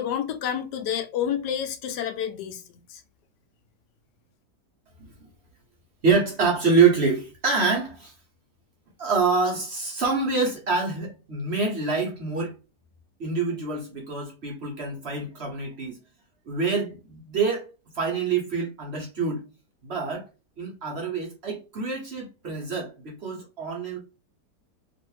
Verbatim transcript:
want to come to their own place to celebrate these things. Yes, absolutely. And uh, some ways have made life more individuals because people can find communities where they finally feel understood. But in other ways, I create a pressure because online